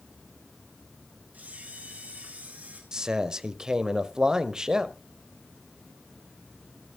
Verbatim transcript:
Says he came in a flying ship.